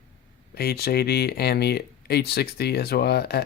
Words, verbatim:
H eighty and the H sixty as well